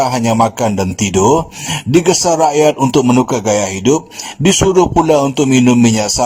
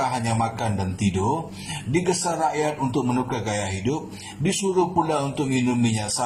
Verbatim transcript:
hanya makan dan tidur, digesa rakyat untuk menukar gaya hidup, disuruh pula untuk minum minyak sawit